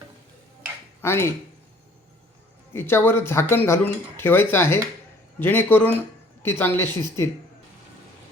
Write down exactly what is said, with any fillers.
आणि याच्यावर झाकण घालून ठेवायचं आहे जेणेकरून ती चांगले शिजतील.